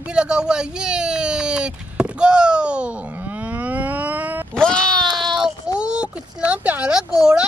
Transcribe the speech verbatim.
भी लगा हुआ है। ये गो, वाह, ओ कितना प्यारा घोड़ा।